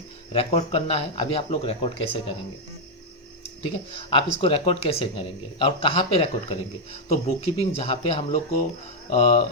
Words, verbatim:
Record करना है। अभी आप लोग रिकॉर्ड कैसे करेंगे, ठीक है, आप इसको रिकॉर्ड कैसे करेंगे और कहाँ पे रिकॉर्ड करेंगे। तो बुक कीपिंग जहाँ पे हम लोग को